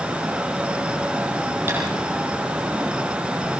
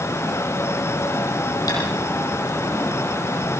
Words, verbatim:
(no speech)